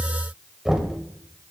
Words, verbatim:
(no speech)